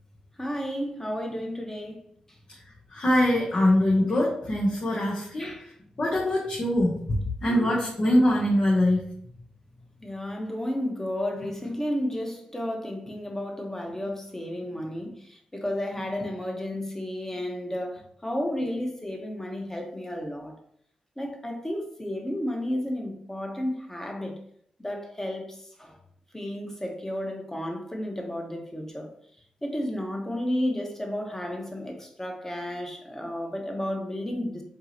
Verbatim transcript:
Hi, how are you doing today? Hi, I'm doing good. Thanks for asking. What about you? And what's going on in your life? Yeah, I'm doing good. Recently, I'm just uh, thinking about the value of saving money because I had an emergency and uh, how really saving money helped me a lot. Like, I think saving money is an important habit that helps feeling secure and confident about the future. It is not only just about having some extra cash, uh, but about building